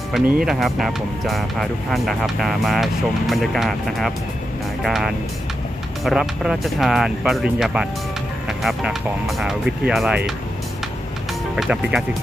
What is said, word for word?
วันนี้นะครับนะผมจะพาทุกท่านนะครับนะมาชมบรรยากาศนะครับนะการรับพระราชทานปริญญาบัตรนะครับนะของมหาวิทยาลัยประจำปีการศึกษา